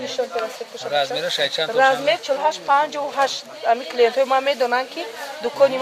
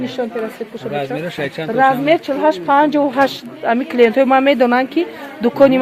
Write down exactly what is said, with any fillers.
Razmira şayçan. Razmira çılhaş panj o haş. Ami klientoj ma me donan ki dukoni